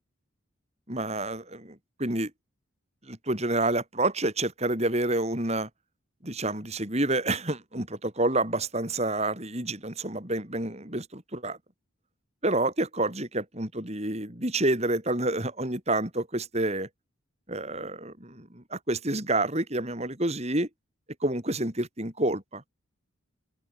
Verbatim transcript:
Ma, ehm, quindi il tuo generale approccio è cercare di avere un diciamo di seguire un protocollo abbastanza rigido, insomma ben ben ben strutturato. Però ti accorgi che appunto di di cedere tal ogni tanto a queste ehm, a questi sgarri, chiamiamoli così, e comunque sentirti in colpa.